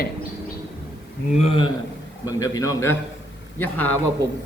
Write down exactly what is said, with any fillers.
เงือเบิ่งเด้อพี่น้องเด้ออย่าหาว่าผม